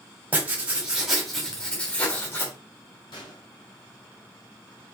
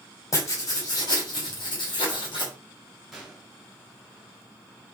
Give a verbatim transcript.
(no speech)